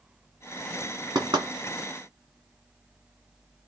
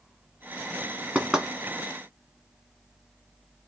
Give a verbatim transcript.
(no speech)